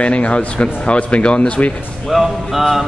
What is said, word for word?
Training, how it's been, how it's been going this week? Well, um,